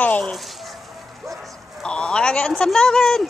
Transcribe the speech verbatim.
Guys. Oh, I got some lovin'.